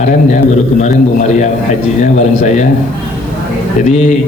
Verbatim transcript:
Kemarin ya, baru kemarin Bu Maryam hajinya bareng saya. Jadi